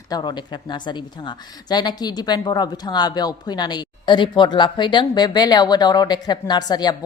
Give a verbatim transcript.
दावराव देख्रेब नार्जारि बिथाङा जायनाखि दिपेन बराव बिथाङा बेयाव फैनानै रिपर्ट लाफैदों बे बेलायावबो दावराव देख्रेब नार्जारिया